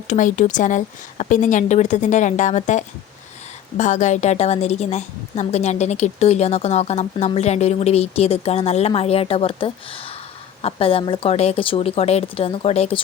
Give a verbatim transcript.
To my YouTube channel. അപ്പോൾ ഇന്ന് ഞണ്ടുപിടുത്തത്തിൻ്റെ രണ്ടാമത്തെ ഭാഗമായിട്ടാണ് വന്നിരിക്കുന്നത്. നമുക്ക് ഞണ്ടിനെ കിട്ടുമല്ലോ എന്നൊക്കെ നോക്കാം. നമ്മൾ രണ്ടുപേരും കൂടി വെയിറ്റ് ചെയ്ത് നിൽക്കുകയാണ്. നല്ല മഴയാട്ടോ പുറത്ത്. അപ്പോൾ നമ്മൾ കുടയൊക്കെ ചൂടി കുട എടുത്തിട്ട് വന്നു. കുടയൊക്കെ